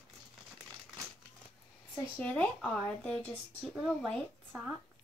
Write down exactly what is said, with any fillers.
So here they are. They're just cute little white socks.